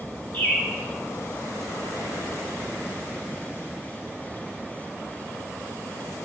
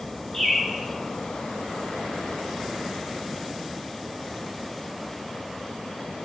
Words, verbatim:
(no speech)